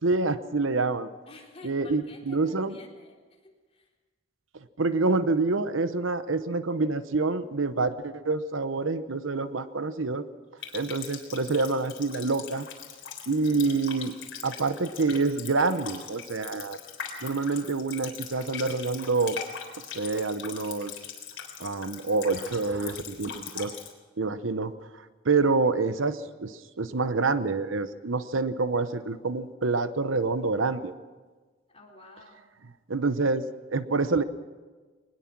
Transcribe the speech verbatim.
Sí, así le llaman. Eh, ¿Por qué? ¿De dónde incluso, viene? porque como te digo, es una, es una combinación de varios sabores, incluso de los más conocidos. Entonces, por eso le llaman así la loca. Y aparte que es grande, o sea, normalmente una quizás anda rondando, no sé, algunos um, ocho, diez centímetros, me imagino. Pero esa es, es, es más grande, es, no sé ni cómo decir, es como un plato redondo grande. Oh, wow. Entonces, es por eso le